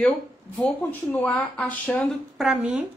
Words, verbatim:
Eu vou continuar achando, pra mim,